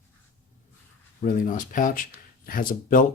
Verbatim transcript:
Really nice pouch. It has a belt